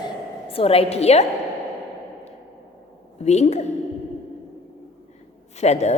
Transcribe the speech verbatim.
So write here wing, feather,